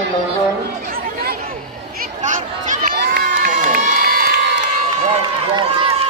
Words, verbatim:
Turun. Right, right.